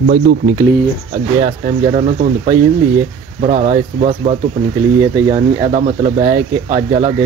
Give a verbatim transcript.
बई धुप निकली है अगे इस टाइम जरा ना धुंध पई हुंदी है भरावा इस बस बाद धुप निकली है तो यानी एदा मतलब है कि अज वाला दिन